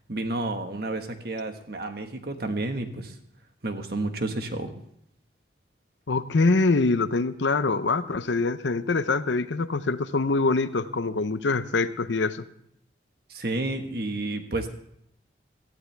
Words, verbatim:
Vino una vez aquí a, a México también y pues me gustó mucho ese show. Ok, lo tengo claro. Wow, pero sería, sería interesante. Vi que esos conciertos son muy bonitos, como con muchos efectos y eso. Sí, y pues